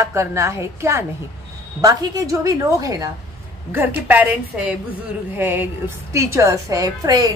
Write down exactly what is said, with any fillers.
करना है क्या नहीं। बाकी के जो भी लोग हैं ना, घर के पेरेंट्स है, बुजुर्ग है, टीचर्स है, फ्रेंड्स